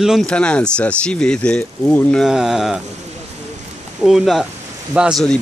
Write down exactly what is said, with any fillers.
In lontananza si vede un, un vaso di